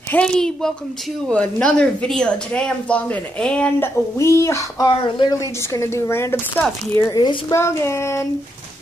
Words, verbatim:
Hey, welcome to another video. Today I'm vlogging and we are literally just going to do random stuff. Here is Brogan.